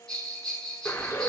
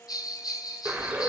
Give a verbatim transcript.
(no speech)